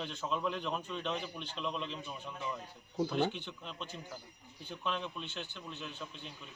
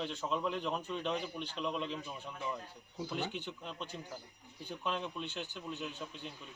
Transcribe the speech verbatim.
হয়েছে সকালবেলায় যখন চুরিটা হয়েছে পুলিশকে লগে লগে ইনফরমেশন দেওয়া হয়েছে। পুলিশ কিছু পশ্চিম থানা কিছুক্ষণ আগে পুলিশ এসেছে, পুলিশ এসে সব কিছু ইনকোয়ারি